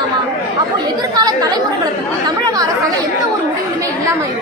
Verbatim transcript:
அப்போ எதிர்கால தலைமுறைகளை பற்றி தமிழக அரசாங்கம் எந்த ஒரு முடிவுமே இல்லாம